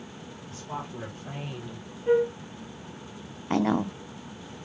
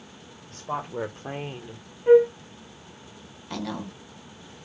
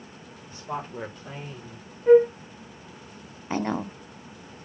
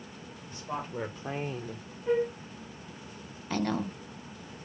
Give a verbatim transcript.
spot where a plane... I know.